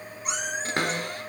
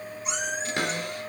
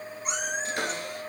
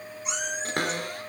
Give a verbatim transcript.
(no speech)